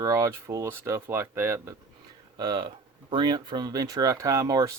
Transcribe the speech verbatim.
garage full of stuff like that. But uh, Brent from Adventure I Time R C